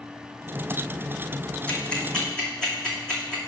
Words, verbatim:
(no speech)